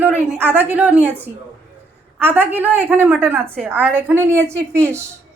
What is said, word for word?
আধা কিলো নিয়েছি, আধা কিলো এখানে মাটন আছে আর এখানে নিয়েছি ফিশ।